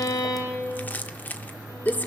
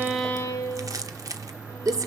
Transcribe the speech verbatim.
This